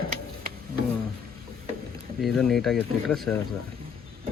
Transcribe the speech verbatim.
ಹ್ಞೂ ಇದು ನೀಟಾಗಿ ಎತ್ತಿಟ್ರೆ ಸರ್ ಸರ್